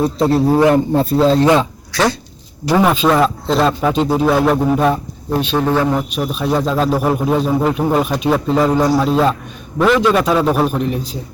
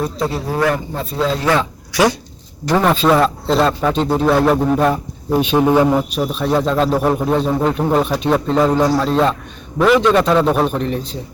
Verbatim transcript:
উত্তকি বুয়া মাফিয়া ইয়া বু মাফিয়া এরা পার্টি দরিয়া ইয়া গুন্ডা এই সেই লইয়া মৎস্য খাইয়া জায়গা দখল করিয়া জঙ্গল টঙ্গল খাটিয়া পিলার উলার মারিয়া বহু জায়গা তারা দখল করি লেছে।